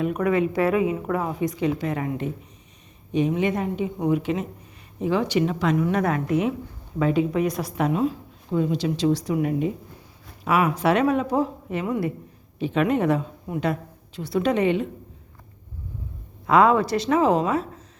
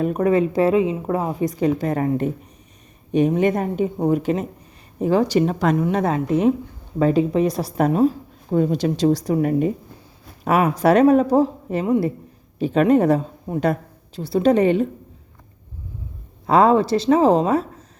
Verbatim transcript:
వాళ్ళు కూడా వెళ్ళిపోయారు, ఈయన కూడా ఆఫీస్కి వెళ్ళిపోయారండి. ఏం లేదండి, ఊరికేనే ఇగో చిన్న పని ఉన్నదా ఆంటీ, బయటికి పోయేసి వస్తాను, కొంచెం చూస్తుండండి. సరే మళ్ళీ పో, ఏముంది ఇక్కడనే కదా ఉంటా, చూస్తుంటా లేళ్ళు. వచ్చేసినావా ఓమా?